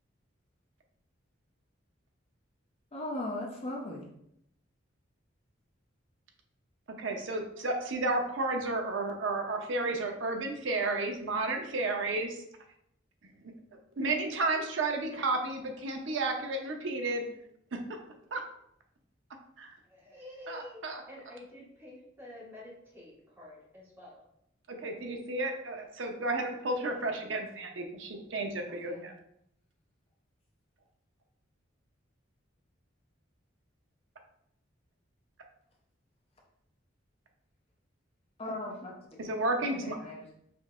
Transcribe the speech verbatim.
Oh, that's lovely. Okay, so, so see, our cards are, are, are, are fairies, are urban fairies, modern fairies. Many times try to be copied, but can't be accurate and repeated. And I did paste the meditate card as well. Okay, did you see it? Uh, so go ahead and pull to refresh again, Sandy, because she changed it for you again. Oh, is it working?